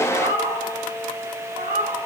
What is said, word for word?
(no speech)